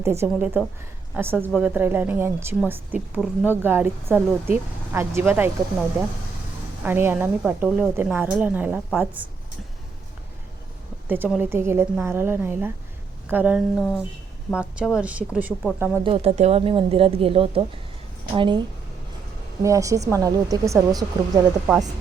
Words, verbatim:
त्याच्यामुळे तो असंच बघत राहिला आणि यांची मस्ती पूर्ण गाडीत चालू होती, अजिबात ऐकत नव्हत्या. आणि यांना मी पाठवले होते नारळ आणायला पाच, त्याच्यामुळे ते गेलेत नारळ आणायला. कारण मागच्या वर्षी कृषू पोटामध्ये होता तेव्हा मी मंदिरात गेलो होतो आणि मी अशीच म्हणाली होती की सर्व सुखरूप झालं तर पाच